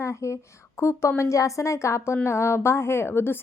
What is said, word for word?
आहे. खूप म्हणजे असं नाही का आपण बाहेर दुसऱ्या